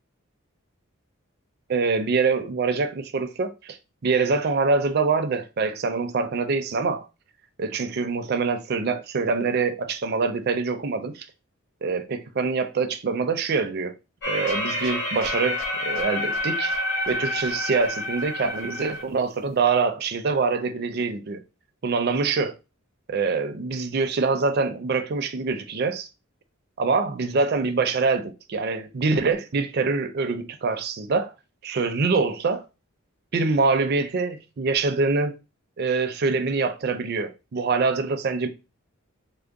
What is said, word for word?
Ee, bir yere varacak mı sorusu. Bir yere zaten halihazırda vardı. Belki sen onun farkında değilsin ama e, çünkü muhtemelen sözlem, söylemleri, açıklamaları detaylıca okumadın. E, P K K'nın yaptığı açıklamada şu yazıyor. E, biz bir başarı e, elde ettik ve Türk siyasetinde kendimizi bundan sonra daha rahat bir şekilde var edebileceğiz diyor. Bunun anlamı şu. E, biz diyor silahı zaten bırakıyormuş gibi gözükeceğiz. Ama biz zaten bir başarı elde ettik. Yani bir devlet, bir terör örgütü karşısında sözlü de olsa bir mağlubiyeti yaşadığını e, söylemini yaptırabiliyor. Bu halihazırda sence